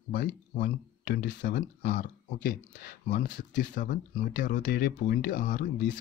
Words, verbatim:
by one twenty-seven R. Okay, one sixty-seven, one sixty-seven point six V